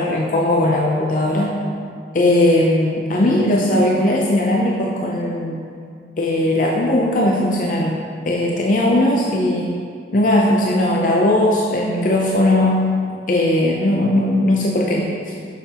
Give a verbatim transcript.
rincón como en la computadora. Eh, a mí los auriculares inalámbricos con eh, la compu nunca me funcionaron. Eh, tenía unos y nunca me funcionó la voz, el micrófono, eh, no, no, no sé por qué.